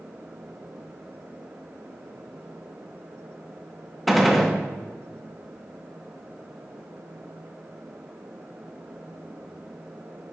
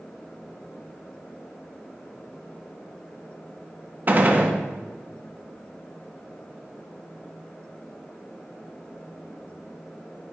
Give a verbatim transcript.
(no speech)